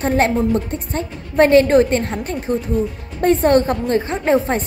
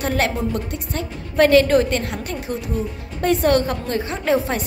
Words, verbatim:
Thân lại một mực thích sách, vậy nên đổi tên hắn thành Thư Thư. Bây giờ gặp người khác đều phải